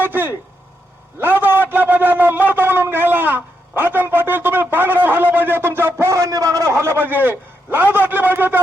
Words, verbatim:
लाजा वाटल्या पाहिजे, मर्द म्हणून घ्यायला. राजन पाटील तुम्ही बांगड्या भरल्या पाहिजे, तुमच्या पोरांनी बांगड्या भरल्या पाहिजे, लाज वाटली पाहिजे.